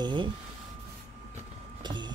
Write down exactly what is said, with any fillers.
Okay.